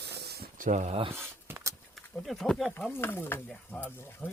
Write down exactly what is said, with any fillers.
자. 어째 저기가 밟는 모양이야. 아주.